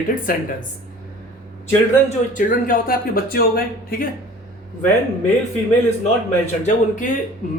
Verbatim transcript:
Sentence. Children जो children क्या होता है, आपके बच्चे हो गए, ठीक है। When male female is not mentioned, जब उनके